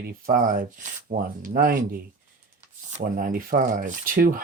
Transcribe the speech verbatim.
eighty-five, one ninety, one ninety-five, two